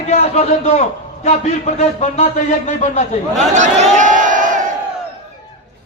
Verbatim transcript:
आश्वासन दो, क्या बीर प्रदेश बनना चाहिए कि नहीं बनना चाहिए?